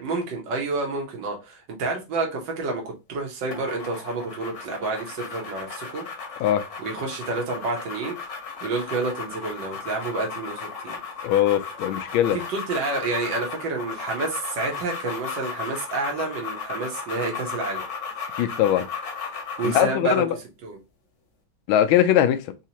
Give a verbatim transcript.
ممكن، ايوه ممكن اه. انت عارف بقى، كان فاكر لما كنت تروح السايبر انت واصحابك وتقولوا بتلعبوا عادي في سيرفر مع نفسكم، اه. ويخش تلاتة أربعة تانيين يقولوا لكم يلا تنزلوا لنا وتلعبوا بقى تيم قصاد تيم. اوف ده دي مشكلة. بطولة العالم. يعني أنا فاكر إن الحماس ساعتها كان مثلا حماس أعلى من حماس نهائي كأس العالم. اكيد طبعا. انت ويا عارف سلام ان بقى انا لو بقى... كسبتهم. لا كده كده هنكسب.